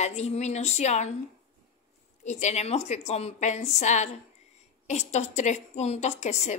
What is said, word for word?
la disminución y tenemos que compensar estos tres puntos que se